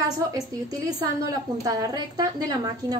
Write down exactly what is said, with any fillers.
En este caso estoy utilizando la puntada recta de la máquina